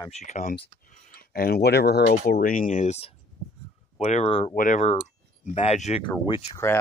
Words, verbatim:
time she comes. And whatever her opal ring is, whatever whatever magic or witchcraft